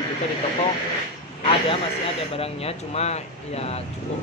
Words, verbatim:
Kita di toko ada masih ada barangnya, cuma ya cukup